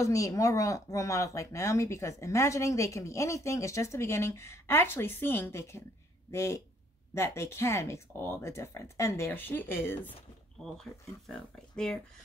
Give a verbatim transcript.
need more role, role models like Naomi, because imagining they can be anything is just the beginning. Actually seeing they can, they that they can makes all the difference. And there she is, all her info right there.